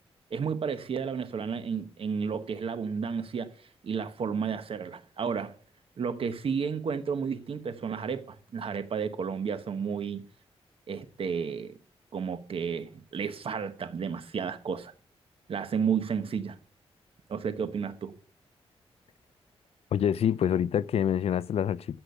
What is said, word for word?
Es muy parecida a la venezolana en, en lo que es la abundancia y la forma de hacerla. Ahora, lo que sí encuentro muy distinto son las arepas. Las arepas de Colombia son muy, este, como que le faltan demasiadas cosas. La hacen muy sencilla. No sé qué opinas tú. Oye, sí, pues ahorita que mencionaste la salchipapa.